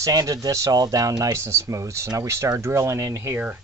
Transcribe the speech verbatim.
Sanded this all down nice and smooth. So now we start drilling in here